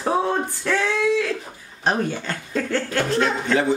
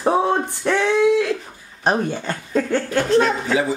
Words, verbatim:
Corty! Oh, yeah.